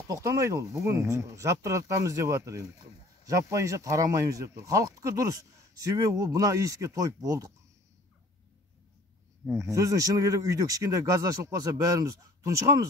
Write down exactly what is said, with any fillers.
тоқтамайды ол. Бүгін жаптыратамыз деп жатыр енді. Жаппайынша тарамаймыз деп тұр. Халықтікі дұрыс. Себебі ол мына иіске тойып болдық. Сөздің шыны керек, үйде кішкентай газ ашылып қалса бәріміз тұншығамыз.